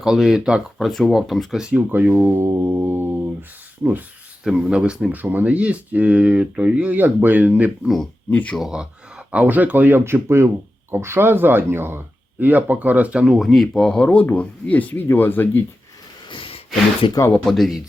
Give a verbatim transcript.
Коли так працював там з косілкою, ну, з тим навесним, що в мене є, то якби не, ну, нічого. А вже коли я вчепив ковша заднього, і я поки розтягнув гній по огороду, є відео, зайдіть, кому цікаво, подивіться.